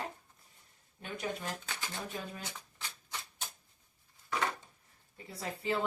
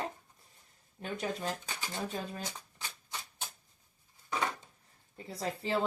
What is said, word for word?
No judgment. No judgment. Because I feel